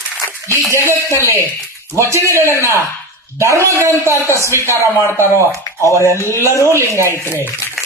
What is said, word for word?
ಈ ಜಗತ್ತಲ್ಲಿ ವಚನಗಳನ್ನ ಧರ್ಮ ಗ್ರಂಥ ಅಂತ ಸ್ವೀಕಾರ ಮಾಡ್ತಾರೋ ಅವರೆಲ್ಲರೂ ಲಿಂಗಾಯತರೇ.